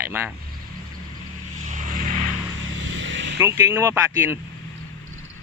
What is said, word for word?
ใหญ่มากกรุ้งกิ้งนึกว่าปลากิน